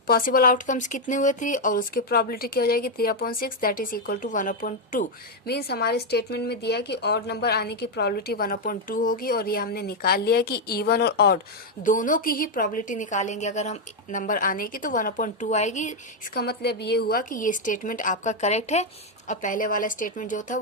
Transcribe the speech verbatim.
Possible outcomes कितने हुए three और उसकी प्रोबेबिलिटी क्या हो जाएगी three upon six that is equal to one upon two. Means हमारे स्टेटमेंट में दिया कि ऑड नंबर आने की प्रोबेबिलिटी वन अपॉन टू होगी और ये हमने निकाल लिया कि इवन और ऑड दोनों की ही प्रोबेबिलिटी निकालेंगे अगर हम नंबर आने की तो वन अपॉन टू आएगी। इसका मतलब ये हुआ कि ये स्टेटमेंट आपका करेक्ट है और पहले वाला स्टेटमेंट जो था